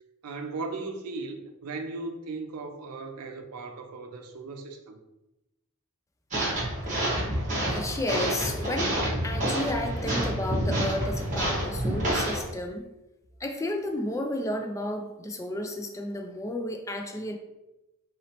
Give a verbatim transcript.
And what do you feel when you think of Earth as a part of our solar system? Yes, when actually I think about the Earth as a part of the solar system, I feel the more we learn about the solar system, the more we actually